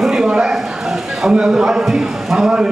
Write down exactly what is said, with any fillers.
அவங்க வந்து வாழ்த்தி மனமாற